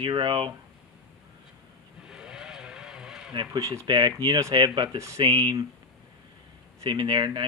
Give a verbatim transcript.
zero. And I push this back. You notice I have about the same, same in there. And I